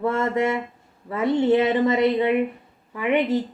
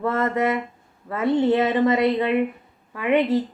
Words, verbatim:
வாத வல்லிய அருமறைகள் பழகி